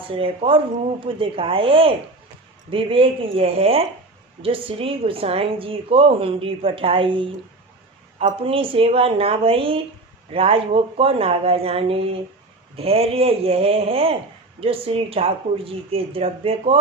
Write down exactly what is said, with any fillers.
आश्रय को रूप दिखाए। विवेक यह है जो श्री गोसाई जी को हुंडी पठाई। अपनी सेवा ना भई राजभोग को नागा जाने। धैर्य यह है जो श्री ठाकुर जी के द्रव्य को